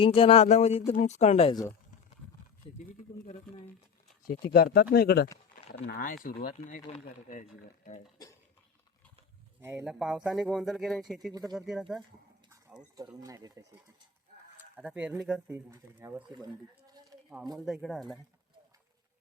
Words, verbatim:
तीनच्या नादामध्ये तर मुस्कांडायचो. शेती किती कोण करत नाही. शेती करतात ना इकडं नाही, सुरुवात नाही कोण करत आहे. याला पावसाने गोंधळ केला. शेती कुठं करतील आता. पाऊस करून नाही देत शेती. आता पेरणी करतील. यावर्षी बंदी. अमोल तर इकडं आलाय.